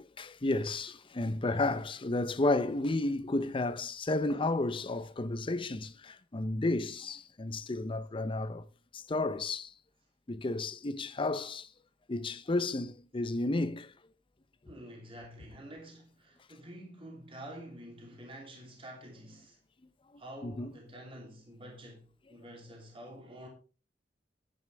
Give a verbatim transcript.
Yes, and perhaps that's why we could have seven hours of conversations on this and still not run out of stories because each house, each person is unique. Mm, exactly. And next, we could dive into financial strategies, how Mhm. the tenants budget versus how owners